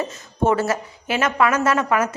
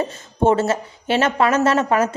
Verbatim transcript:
போடுங்க. ஏன்னா பணம் தானே, பணத்துக்கு